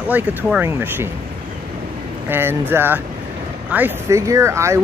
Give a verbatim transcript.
like a touring machine. And uh, I figure I